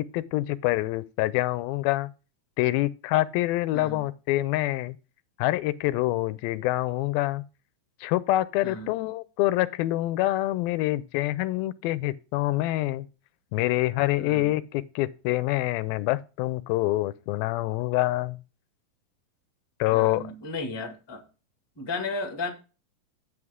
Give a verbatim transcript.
गीत तुझ पर सजाऊँगा, तेरी खातिर लबों हुँ। से मैं हर एक रोज़ गाऊँगा। छुपा कर हुँ। तुमको रख लूँगा मेरे ज़हन के हिस्सों में, मेरे हर हुँ। एक किस्से में मैं बस तुमको सुनाऊँगा। तो हाँ, नहीं यार अ, गाने में गाने